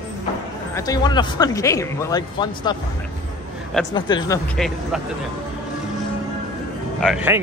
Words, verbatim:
I thought you wanted a fun game, but like fun stuff on it. That's not, there's no game, there's nothing there. All right, hang